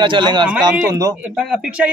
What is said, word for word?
चलेगा काम तो दो अपेक्षा